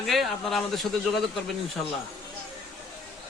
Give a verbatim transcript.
আপনারা আমাদের সাথে যোগাযোগ করবেন ইনশাল্লাহ।